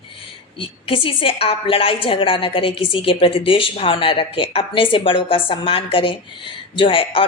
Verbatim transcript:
किसी से आप लड़ाई झगड़ा न करें, किसी के प्रति द्वेष भाव न रखें, अपने से बड़ों का सम्मान करें जो है और